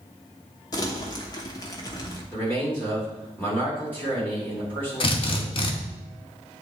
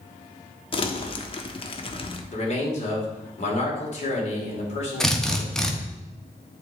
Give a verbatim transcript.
The remains of monarchical tyranny in the personal